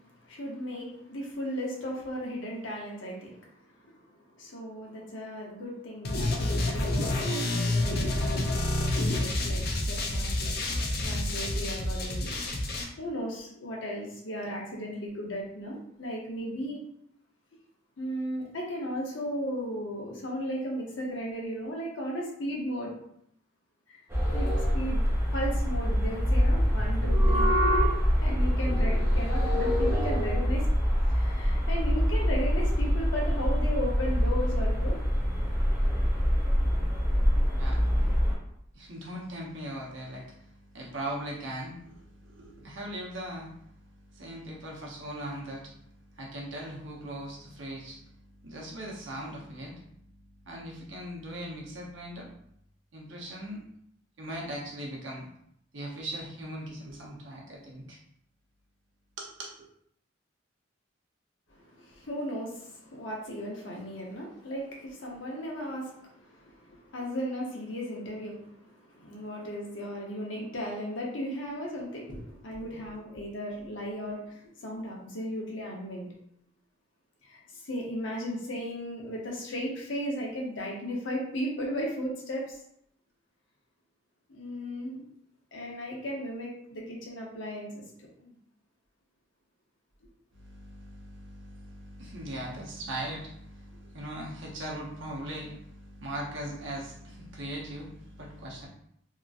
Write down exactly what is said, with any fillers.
should make the full list of her hidden talents, I think. So that's a good thing. Who knows what else we are accidentally good at, no? Like maybe mm, I can also sound like a mixer grinder, you know, like on a speed mode, like speed pulse mode. They will say, no, one, two, three, and you can rec- cannot, and people can recognize, and you can recognize people, but how they open doors also. Don't tempt me over there. Like, I probably can. I have lived the same people for so long that I can tell who closed the fridge just by the sound of it. And if you can do a mixer grinder impression, you might actually become the official human kitchen soundtrack, I think. Who knows what's even funnier, no? Like if someone never asks us in a serious interview, what is your unique talent that you have or something? I would have either lie or sound absolutely unmade. Say, imagine saying with a straight face, I can identify people by footsteps. Mm, and I can mimic the kitchen appliances too. Yeah, that's right. You know, H R would probably mark us as creative but questionable.